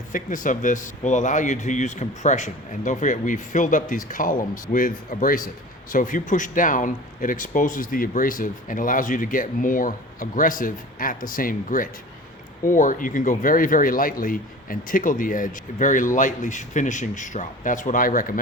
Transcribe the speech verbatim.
The thickness of this will allow you to use compression. And don't forget, we filled up these columns with abrasive. So if you push down, it exposes the abrasive and allows you to get more aggressive at the same grit. Or you can go very, very lightly and tickle the edge, very lightly finishing strop. That's what I recommend.